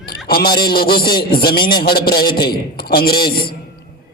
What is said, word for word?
हमारे लोगों से जमीनें हड़प रहे थे अंग्रेज।